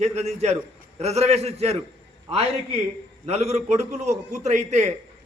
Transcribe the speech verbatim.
చేతికి అందించారు, రిజర్వేషన్ ఇచ్చారు. ఆయనకి నలుగురు కొడుకులు ఒక కూతురు అయితే